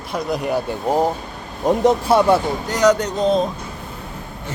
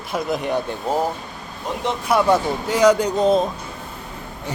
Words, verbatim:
탈거해야 되고 언더카바도 떼야 되고